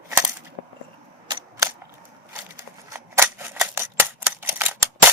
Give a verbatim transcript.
(no speech)